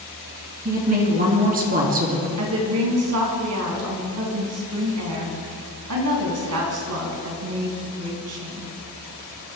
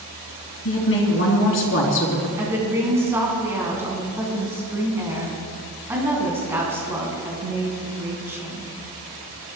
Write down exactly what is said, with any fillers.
Can't make one more splice with a as it rains softly out in the pleasant spring air, another scout slug has made the great change.